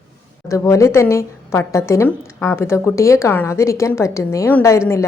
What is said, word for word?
അതുപോലെ തന്നെ പട്ടത്തിനും ആബിദക്കുട്ടിയെ കാണാതിരിക്കാൻ പറ്റുന്നേ ഉണ്ടായിരുന്നില്ല.